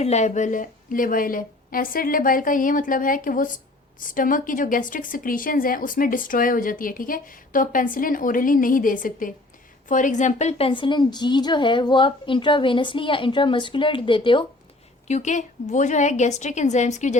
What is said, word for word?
Label है labile है। Acid labile का ये मतलब है कि वो स्टमक की जो गैस्ट्रिक सिक्रीशंस हैं उसमें डिस्ट्रॉय हो जाती है, ठीक है। तो आप पेंसिलिन ओरली नहीं दे सकते। फॉर एग्जांपल पेंसिलिन जी जो है वो आप इंट्रावेनसली या इंट्रामस्कुलर देते हो, क्योंकि वो जो है गैस्ट्रिक एंजाइम्स की